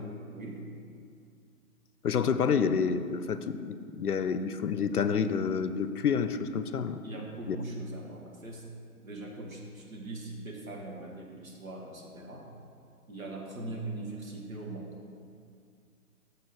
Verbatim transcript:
J'ai entendu parler, il y a des, en fait, il y a, ils font des tanneries de, de cuir, des choses comme ça. Il y a Il y a- beaucoup de choses à voir à Fès. Déjà, comme je, je te dis, si t'es fan, on va dire, d'histoire, et cetera, il y a la première université au monde.